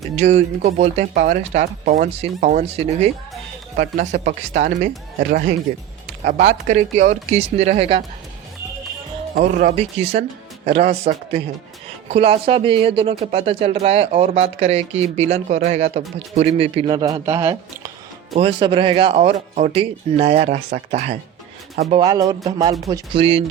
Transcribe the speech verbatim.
जो इनको बोलते हैं पावर स्टार पवन सिंह पवन सिंह भी पटना से पाकिस्तान में रहेंगे। अब बात करें कि और किसने रहेगा, और रवि किशन रह सकते हैं, खुलासा भी ये दोनों के पता चल रहा है। और बात करें कि विलन कौन रहेगा, तो भोजपुरी में विलन रहता है वह सब रहेगा, और ओटी नया रह सकता है। अब बवाल और धमाल भोजपुरी